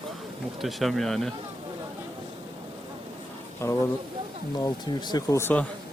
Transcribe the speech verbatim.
Muhteşem yani. Arabanın altı yüksek olsa